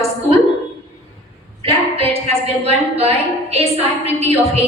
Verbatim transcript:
School. Black belt has been won by A. Sai Priti of A.